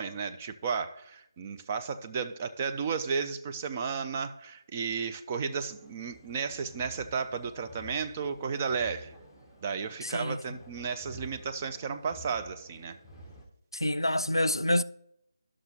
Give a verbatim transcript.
né? Tipo, ah, faça até duas vezes por semana e corridas nessa, nessa etapa do tratamento, corrida leve. Daí eu ficava tendo, nessas limitações que eram passadas, assim, né? Sim, nossa, meus, meus